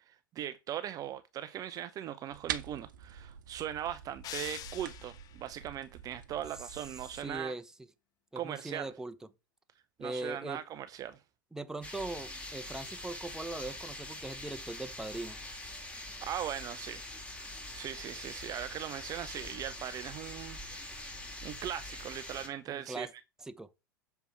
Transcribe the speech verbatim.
directores o actores que mencionaste, no conozco ninguno. Suena bastante culto, básicamente, tienes toda la razón, no Sí, suena es, sí, es un cine de comercial, culto. no Eh, suena nada eh, comercial. de pronto, eh, Francis Ford Coppola lo debes conocer porque es el director del Padrino. Ah, bueno, sí, sí, sí, sí, sí, ahora que lo mencionas, sí, y El Padrino es un, un clásico, literalmente Un del cine. clásico.